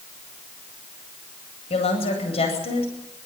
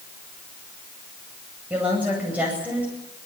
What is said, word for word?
Your lungs are congested,